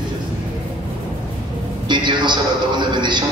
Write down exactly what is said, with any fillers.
Y Dios nos ha dado una bendición